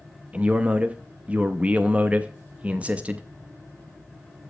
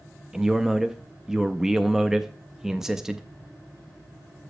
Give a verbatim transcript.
And your motive? Your real motive? He insisted.